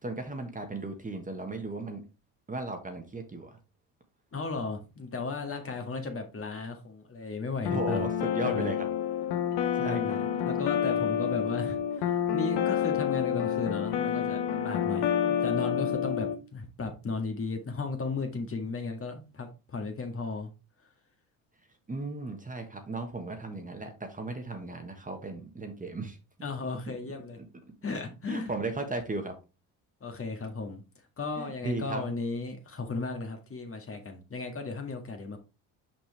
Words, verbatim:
จนกระทั่งมันกลายเป็นรูทีนจนเราไม่รู้ว่ามันว่าเรากำลังเครียดอยู่อะเอาเหรอแต่ว่าร่างกายของเราจะแบบล้าคงอะไรไม่ไหวโอ้โหหรือเปล่าสุดยเอออดไปเลยครับเออใช่ครับแล้วก็แต่ผมก็แบบว่านี่ก็คือทำงานในกลางคืนอะเนาะมันก็จะลำบากหน่อยจะนอนก็คือต้องแบบปรับนอนดีๆห้องต้องมืดจริงๆไม่งั้นก็พักผ่อนไม่เพียงพออืมใช่ครับน้องผมก็ทำอย่างนั้นแหละแต่เขาไม่ได้ทำงานนะเขาเป็นเล่นเกม อ๋อโอเคเยี่ยมเลย ผมเลยเข้าใจฟิลครับโอเคครับผมก็ยังไงดีครับ ก็วันนี้ขอบคุณมากนะครับที่มาแชร์กันยังไงก็เดี๋ยวถ้ามีโอกาสเดี๋ยวมา